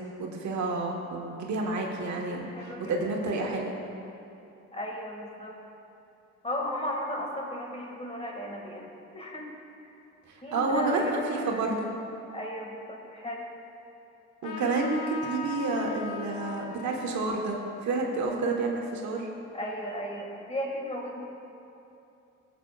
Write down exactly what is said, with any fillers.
وتضيفيها وتجيبيها معاكِ يعني حلو وتقدّميها جدًا. بطريقة حلوة. أيوه بالضبط. هو هم عامةً أصلًا كلّهم بيحبوا الورق العنب يعني. في آه، بقى وجبات خفيفة برضه. أيوه بالضبط، حلو. وكمان ممكن تجيبي ال بتاع الفشار ده، في واحد بيقف كده بيعمل فشار. أيوه، أيوه، دي أكيد موجودة